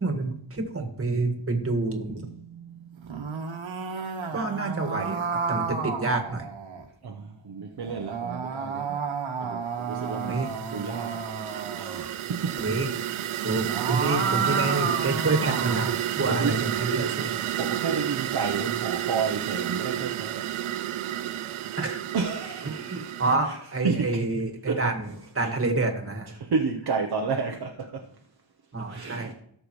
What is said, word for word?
เหมือนที่ผมไปไปดูก็น่าจะไหวครับแต่มันจะติดยากหน่อยไม่ไม่เล่นแล้วรู้สึกว่าไม่ดูยากนี่ดูที่คุณที่ได้ได้ช่วยแพ็คนะกลัวอะไรอย่างเงี้ยผมแค่ได้ดีใจของปอยเฉยไม่ได้ช่วยอ๋อไอไอไอด่านด่านทะเลเดือดนะฮะยิงไก่ตอนแรกอ๋อใช่